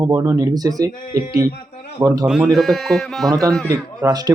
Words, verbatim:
বর্ণ নির্বিশেষে একটি ধর্মনিরপেক্ষ গণতান্ত্রিক রাষ্ট্রে